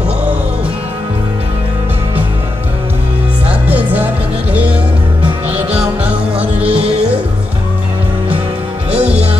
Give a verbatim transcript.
Oh, something's happening here, and I don't know what it is. Oh, yeah.